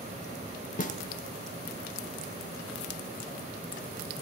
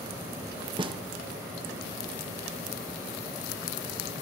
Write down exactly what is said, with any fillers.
(no speech)